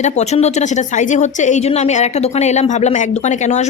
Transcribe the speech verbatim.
এটা পছন্দ হচ্ছে না, সেটা সাইজে হচ্ছে। এই জন্য আমি আর একটা দোকানে এলাম, ভাবলাম এক দোকানে কেন আসবো,